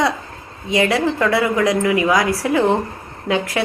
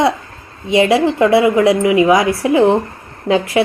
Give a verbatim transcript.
ಎಡರು ತೊಡರುಗಳನ್ನು ನಿವಾರಿಸಲು ನಕ್ಷತ್ರ